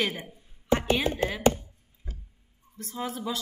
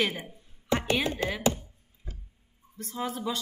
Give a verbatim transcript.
edi. Ha, endi biz hozir boshqa